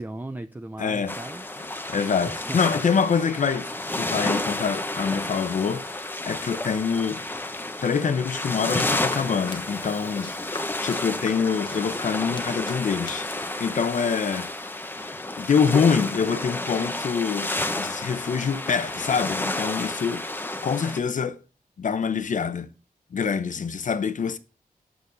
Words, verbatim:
e tudo mais, é, sabe? Exato. Não, tem uma coisa que vai, que vai contar a meu favor, é que eu tenho três amigos que moram em Copacabana. Então, tipo, eu tenho. Eu vou ficar no jardim deles. Então é. Deu ruim, eu vou ter um ponto de refúgio perto, sabe? Então isso com certeza dá uma aliviada grande, assim. Você saber que você